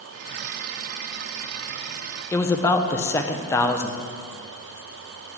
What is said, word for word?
It was about the second thousand.